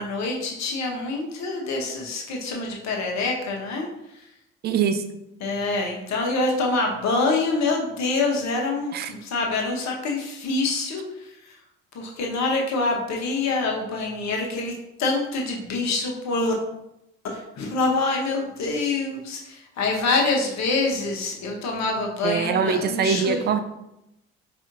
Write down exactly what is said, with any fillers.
À noite tinha muito desses que eles chamam de perereca, não é? Isso. É, então eu ia tomar banho, meu Deus, era um, sabe, era um sacrifício, porque na hora que eu abria o banheiro, aquele tanto de bicho pulando, eu falava, ai meu Deus. Aí várias vezes eu tomava É, banho realmente eu na, no sairia chuveiro. correndo.